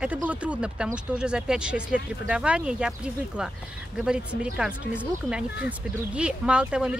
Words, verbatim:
Это было трудно, потому что уже за пять-шесть лет преподавания я привыкла говорить с американскими звуками, они в принципе другие. Мало того,